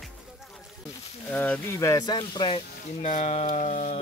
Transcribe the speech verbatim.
Uh, vive sempre in uh,